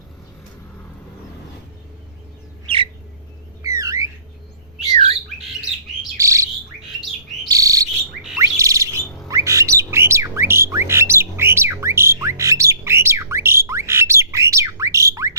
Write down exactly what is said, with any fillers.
(no speech)